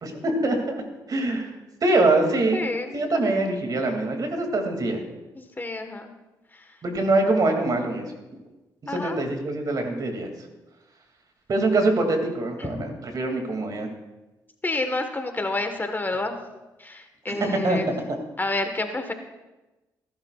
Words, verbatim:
Sí, va, sí, sí, Sí, yo también elegiría la misma. Creo que eso está sencilla, sí, ajá. porque no hay como algo malo en eso. Un Ajá. setenta y seis por ciento de la gente diría eso. Pero es un caso hipotético, ¿no? Bueno, prefiero mi comodidad. Sí, no es como que lo vaya a hacer de verdad. Eh, a ver, ¿qué prefieres?